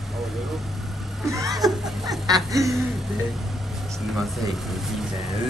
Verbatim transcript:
すみません、すみません。